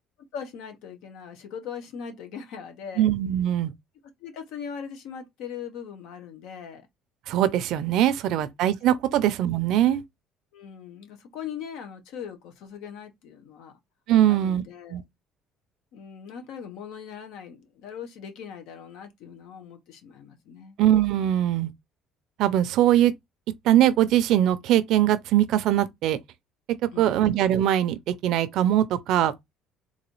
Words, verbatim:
ことはしないといけないわ、仕事はしないといけないわうで、んうん。結構生活に追われてしまってる部分もあるんで。そうですよね、それは大事なことですもんね。うん、がそこにね、あの、注力を注げないっていうのはうーん。あるんで、うん。うん、なんとなくものにならないだろうし、できないだろうなっていうのは思ってしまいますね。うーん。多分そういいったね、ご自身の経験が積み重なって、結局、うん、うん。やる前にできないかもとか